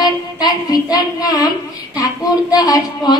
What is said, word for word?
তার ভিতর নাম ঠাকুরদাস।